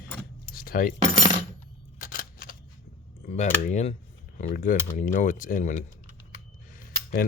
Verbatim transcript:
It's tight. Battery in, and we're good. When you know it's in, when